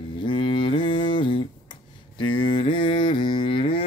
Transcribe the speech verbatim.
Do do do do do do.